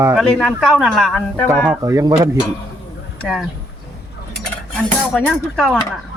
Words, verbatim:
ก็เลขนั้นเก้านั่นล่ะอันแต่ว่าเก้าเฮาก็ยังบ่ทันเห็นจ้ะอันเก้าก็ยังคือเก้านั่นล่ะ